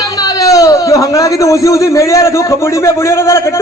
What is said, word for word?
जो हंगड़ा की तो उसी उसी मेड़िया रे दो खबुड़ी में बुढ़िया रे जरा